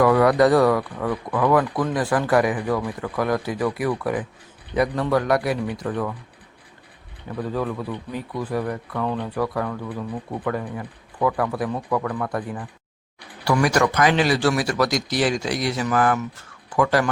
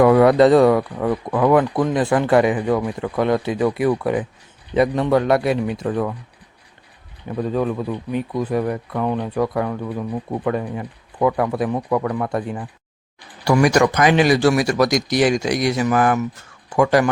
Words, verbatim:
હવે અદા જો હવે હવન કુંડને શણગારે છે જો મિત્રો કલરથી જો કેવું કરે એક નંબર લાગે ને મિત્રો જો એ બધું જો બધું મીકું છે હવે ઘઉં ને ચોખાનું બધું મૂકવું પડે અહીંયા ફોટા બધે મૂકવા પડે માતાજીના તો મિત્રો ફાઇનલી જો મિત્રો બધી તૈયારી થઈ ગઈ છે માં ફોટા